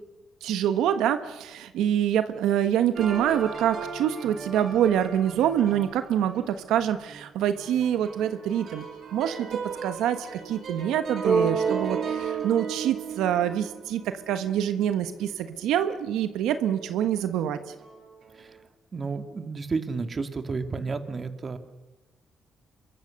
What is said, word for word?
тяжело, да. И я п э, я не понимаю, вот как чувствовать себя более организованно, но никак не могу, так скажем, войти вот в этот ритм. Можешь ли ты подсказать какие-то методы, чтобы вот научиться вести, так скажем, ежедневный список дел и при этом ничего не забывать? Ну, действительно, чувства твои понятны. Это